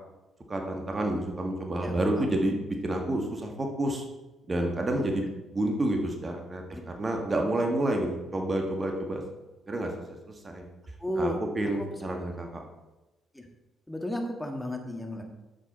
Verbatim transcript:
suka tantangan, suka mencoba hal baru tuh jadi bikin aku susah fokus dan kadang jadi buntu gitu secara kreatif karena nggak mulai-mulai gitu, coba coba coba, akhirnya nggak selesai-selesai. Nah, aku Oh, pengen aku saran dari Kakak. iya, sebetulnya aku paham banget nih yang